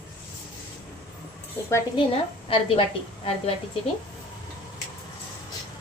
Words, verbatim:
एक वाटी लेना, अर्धी वाटी अर्धी वाटीचे भी